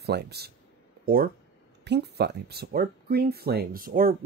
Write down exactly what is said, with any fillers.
flames, or pink flames, or green flames, or